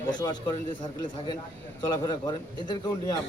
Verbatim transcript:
বসবাস করেন, যে সার্কেলে থাকেন, চলাফেরা করেন, এদেরকেও নিয়ে